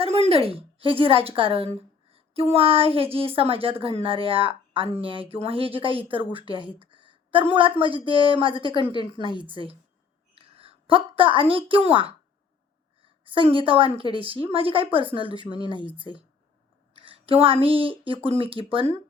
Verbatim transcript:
तर मंडळी, हे जे राजकारण किंवा हे जे समाजात घडणाऱ्या अन्याय किंवा हे जे काही इतर गोष्टी आहेत, तर मुळात म्हणजे ते माझं ते कंटेंट नाहीच आहे. फक्त आणि किंवा संगीता वानखेडेशी माझी काही पर्सनल दुश्मनी नाहीच आहे, किंवा आम्ही एकूणमेकी पण